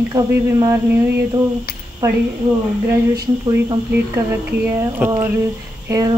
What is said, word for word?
कभी बीमार नहीं हुई है, तो पढ़ी वो ग्रेजुएशन पूरी कंप्लीट कर रखी है और